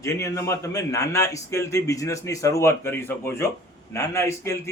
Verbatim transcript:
જેની અંદરમાં તમે નાના સ્કેલથી બિઝનેસની શરૂઆત કરી શકો છો. નાના સ્કેલથી